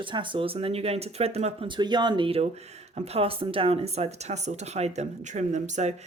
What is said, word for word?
the tassels, and then you're going to thread them up onto a yarn needle and pass them down inside the tassel to hide them and trim them. So